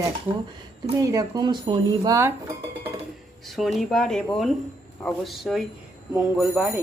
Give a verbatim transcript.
দেখো তুমি এইরকম শনিবার শনিবার এবং অবশ্যই মঙ্গলবার